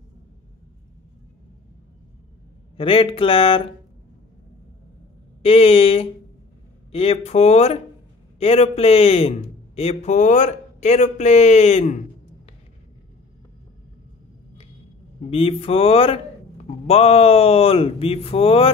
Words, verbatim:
red color. A. A for aeroplane. A for aeroplane. B for ball. B for